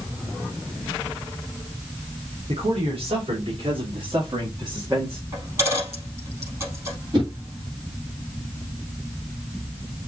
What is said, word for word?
The courtiers suffered because of the suffering, the suspense.